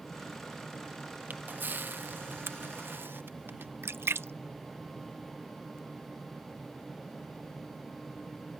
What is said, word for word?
(no speech)